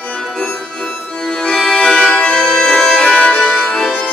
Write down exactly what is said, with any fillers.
(no speech)